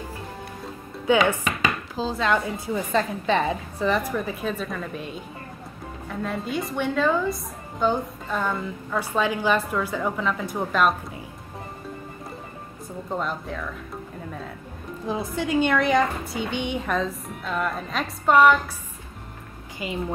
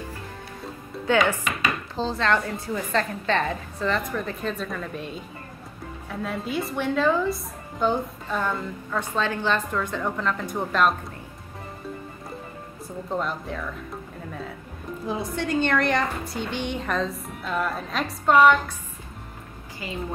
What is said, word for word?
this pulls out into a second bed, so that's where the kids are going to be. And then these windows both um, are sliding glass doors that open up into a balcony. So we'll go out there in a minute. Little sitting area, T V, has uh, an Xbox, came with